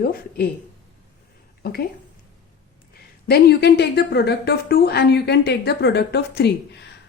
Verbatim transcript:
of A. Okay. Then you can take the product of two and you can take the product of three.